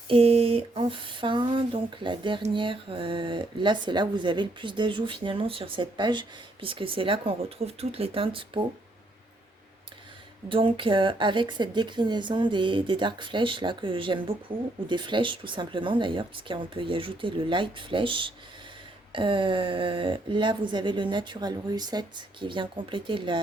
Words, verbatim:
Et enfin, donc la dernière, euh, là c'est là où vous avez le plus d'ajouts finalement sur cette page, puisque c'est là qu'on retrouve toutes les teintes peau. Donc euh, avec cette déclinaison des, des dark flèches là que j'aime beaucoup, ou des flèches tout simplement d'ailleurs, puisqu'on peut y ajouter le light flèche. Euh, là vous avez le Natural Rue sept qui vient compléter la